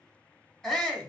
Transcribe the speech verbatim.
Hey